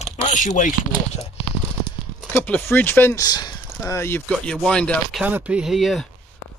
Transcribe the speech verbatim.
That's your wastewater. A couple of fridge vents. Uh, you've got your wind out canopy here.